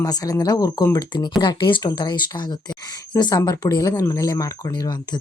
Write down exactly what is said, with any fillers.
ಮಸಾಲೆನೆಲ್ಲ ಹುರ್ಕೊಂಡ್ಬಿಡ್ತೀನಿ. ಈಗ ಆ ಟೇಸ್ಟ್ ಒಂಥರ ಇಷ್ಟ ಆಗುತ್ತೆ. ಇನ್ನು ಸಾಂಬಾರ್ ಪುಡಿ ಎಲ್ಲ ನಾನು ಮನೇಲೆ ಮಾಡ್ಕೊಂಡಿರೋ ಅಂಥದ್ದು.